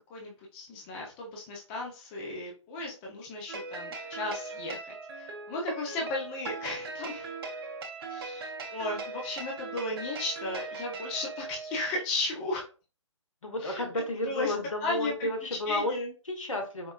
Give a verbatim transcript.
какой-нибудь, не знаю, автобусной станции поезда нужно ещё там час ехать. Мы как бы все больные, там Ой, в общем, это было нечто. Я больше так не хочу. Ну вот, а когда ты Это было вернулась домой, испытание, ты вообще была приключение. очень счастлива?